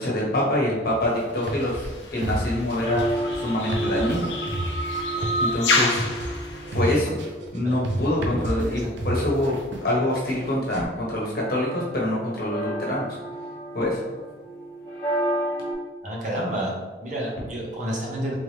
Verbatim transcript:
del Papa, y el Papa dictó que, los, que el nazismo era sumamente dañino. Entonces fue eso, no pudo controlar, y por eso hubo algo hostil contra, contra los católicos, pero no contra los luteranos. Fue eso. Ah, caramba, mira, yo honestamente